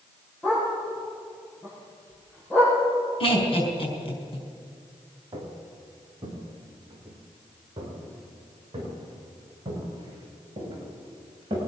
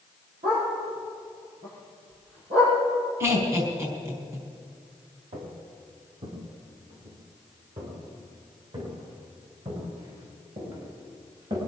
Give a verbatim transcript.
(no speech)